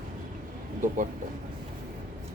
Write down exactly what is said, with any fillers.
Dupatta.